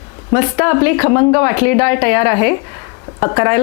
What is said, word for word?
मस्त आपली खमंग वाटली डाळ तयार आहे. करायला